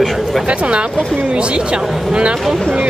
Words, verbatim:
En fait, on a un contenu musique, on a un contenu